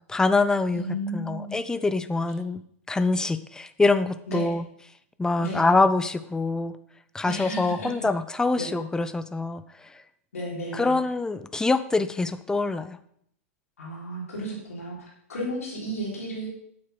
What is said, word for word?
바나나 우유 같은 거 음. 애기들이 좋아하는 간식 이런 네. 것도 막 네. 알아보시고 가셔서 혼자 막 사 오시고 네. 그러셔서 네네. 그런 기억들이 계속 떠올라요. 아 그러셨구나. 그럼 혹시 이 얘기를